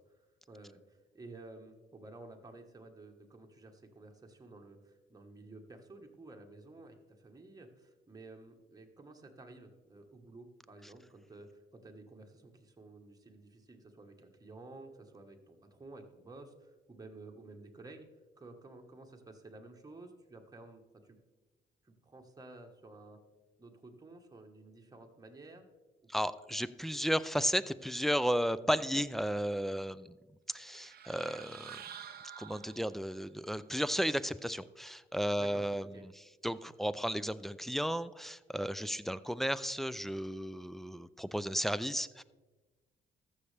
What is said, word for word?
Ouais, ouais. Et hem, bon, bah, là, on a parlé, c'est vrai, de de comment tu gères ces conversations dans le dans le milieu perso, du coup, à la maison, avec ta famille. Mais, hem, mais comment ça t'arrive, heu, au boulot, par exemple, quand, heu, quand tu as des conversations qui sont du style difficile, que ça soit avec un client, que ça soit avec ton patron, avec ton boss ou même, heu, ou même des collègues? Co comment comment ça se passe? C'est la même chose? Tu appréhendes enfin, tu tu prends ça sur un autre ton, sur d'une différente manière ou Alors, pas? j'ai plusieurs facettes et plusieurs, heu, paliers, hem, heu, comment te dire? De de de heu, plusieurs seuils d'acceptation. D'accord, OK. Hem, donc on va prendre l'exemple d'un client, heu, je suis dans le commerce, je propose un service.